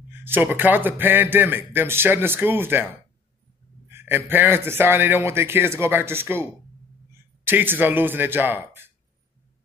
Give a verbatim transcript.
So because of the pandemic, them shutting the schools down, and parents deciding they don't want their kids to go back to school, teachers are losing their jobs.